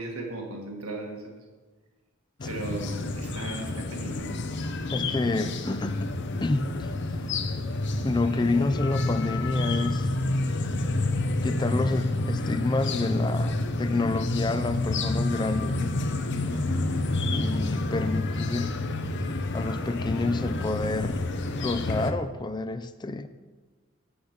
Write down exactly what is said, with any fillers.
Está como concentrada en eso. Pero es que lo que vino a hacer la pandemia es quitar los estigmas de la tecnología a las personas grandes y permitir a los pequeños el poder gozar o poder este